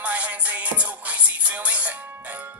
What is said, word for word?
My hands, they ain't so greasy, feel me? Hey, hey.